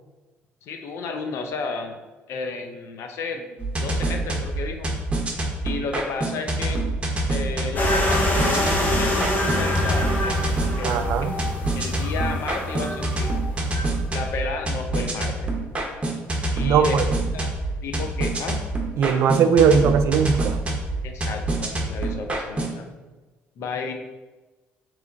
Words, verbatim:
Sí, tuvo una alumna, o sea, en, hace dos semestres creo que dijo. Y lo que pasa es que eh, Ajá. el día martes iba a asistir. La pela no fue el martes. Y No fue. esta dijo que, ah, Y él no hace cuidadito casi nunca. exacto, no se me avisó que se va a ir.